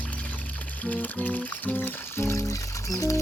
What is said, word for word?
(no speech)